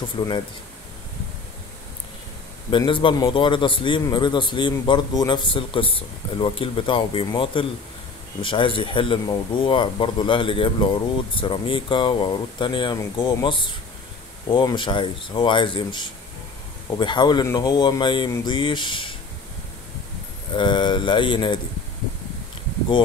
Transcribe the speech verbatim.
شوف له نادي. بالنسبة لموضوع رضا سليم، رضا سليم برضو نفس القصة، الوكيل بتاعه بيماطل مش عايز يحل الموضوع، برضو الاهلي جايب له عروض سيراميكا وعروض تانية من جوه مصر وهو مش عايز، هو عايز يمشي وبيحاول ان هو ما يمضيش آه لأي نادي.